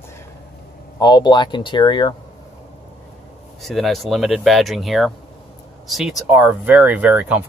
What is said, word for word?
All black interior. See the nice limited badging here. Seats are very, very comfortable.